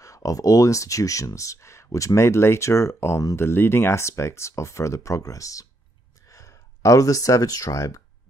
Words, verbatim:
of all institutions, which made later on the leading aspects of further progress. Out of the savage tribe